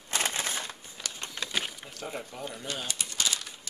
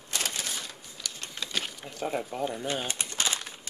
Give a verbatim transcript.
I thought I bought enough.